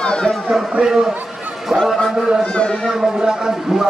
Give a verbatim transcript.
dan Serpil, balap ambil dan sebagainya menggunakan dua